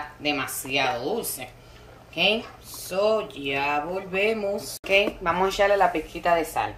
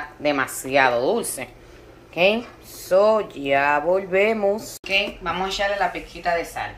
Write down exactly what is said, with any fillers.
demasiado dulce. Ok, so ya volvemos. Ok, vamos a echarle la pizquita de sal.